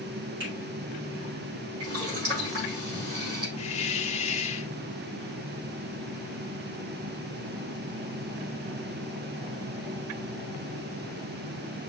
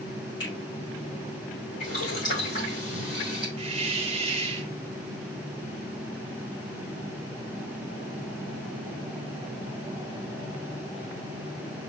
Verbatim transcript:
(no speech)